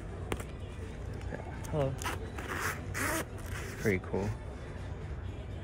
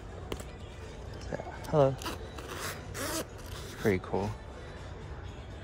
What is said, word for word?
Yeah. Hello. Pretty cool.